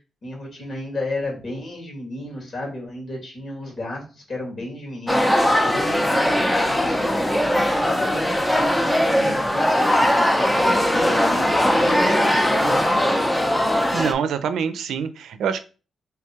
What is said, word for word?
Minha rotina ainda era bem de menino, sabe? Eu ainda tinha uns gastos que eram bem de menino. Não, exatamente, sim. Eu acho